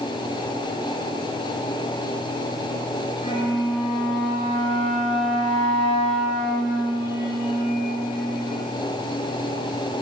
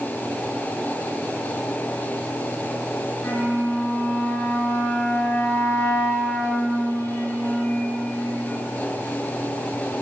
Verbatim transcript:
(no speech)